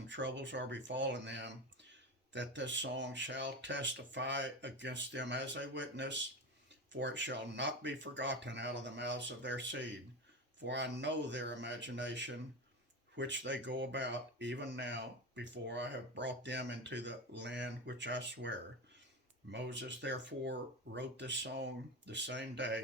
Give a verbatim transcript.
troubles are befalling them, that this song shall testify against them as a witness, for it shall not be forgotten out of the mouths of their seed. For I know their imagination, which they go about even now, before I have brought them into the land which I swear. Moses therefore wrote this song the same day